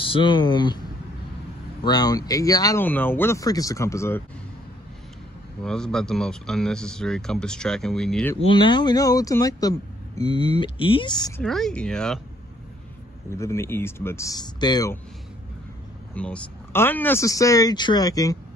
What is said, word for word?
Assume around, yeah, I don't know. Where the frick is the compass at? Well, that's about the most unnecessary compass tracking we needed. Well, now we know it's in like the east, right? Yeah. We live in the east, but still the most unnecessary tracking.